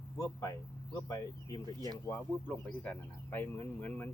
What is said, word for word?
วืบไปวืบไปพิมพ์ก็เอียงกว่า วืบลงไปคือกันนั่นน่ะไปเหมือนเหมือนเหมือน